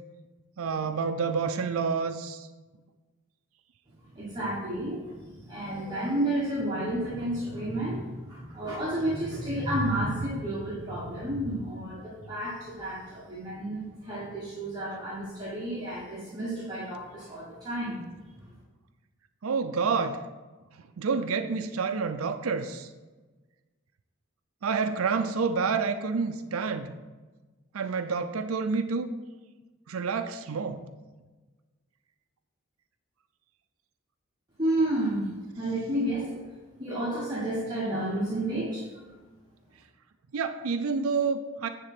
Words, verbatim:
uh, about the abortion laws. And then there is a violence against women, uh, also which is still a massive global problem, or the fact that uh, women health issues are understudied and dismissed by doctors all the time. Oh God, don't get me started on doctors. I had cramps so bad I couldn't stand, and my doctor told me to relax more. Hmm, uh, let me guess. He also suggested uh, losing weight. Yeah, even though I